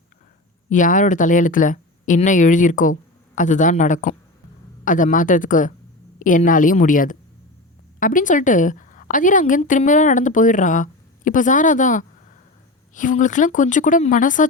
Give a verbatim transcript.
யாரோட தலையெழுத்தில் என்ன எழுதியிருக்கோ அதுதான் நடக்கும். அதை மாற்றுறதுக்கு என்னாலேயும் முடியாது அப்படின்னு சொல்லிட்டு அதிரா அங்கேருந்து திரும்பிலாம் நடந்து போயிடுறா. இப்போ சாரா தான், இவங்களுக்கெல்லாம் கொஞ்சம் கூட மனசாட்சி